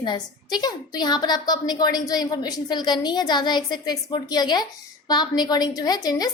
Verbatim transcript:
ठीक है। तो यहाँ पर आपको अपने अकॉर्डिंग जो इन्फॉर्मेशन फिल करनी है, जहाँ जहाँ एक्स एक्स एक्सपोर्ट किया गया है वहाँ अपने अकॉर्डिंग जो है चेंजेस